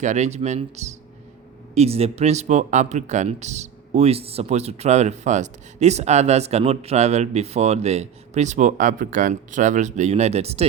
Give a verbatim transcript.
arrangements, it's the principal applicant who is supposed to travel first. These others cannot travel before the principal applicant travels to the United States.